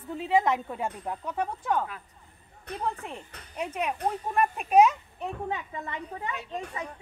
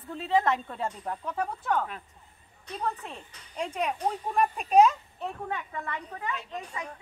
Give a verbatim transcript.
গুলিরে line করে দিবা কথা বুঝছো কি বলছি এই যে ওই কোণা থেকে এই কোণা একটা লাইন করে এই সাইড